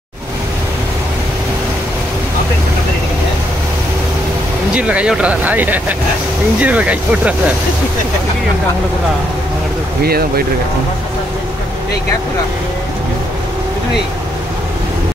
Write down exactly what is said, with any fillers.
இன்ஜினில் கை விட்றாத நாய், இன்ஜினில் கை விட்றாத. வீடியோ தான் போயிட்டுருக்கேன்.